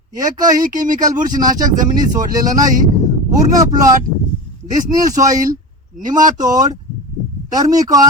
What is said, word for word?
एकही केमिकल बुरशीनाशक जमिनीत सोडलेलं नाही. पूर्ण प्लॉट डिस्निल सॉइल, निमातोड, टर्मिकॉन